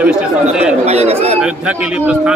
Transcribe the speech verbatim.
railway station से अयोध्या के लिए प्रस्थान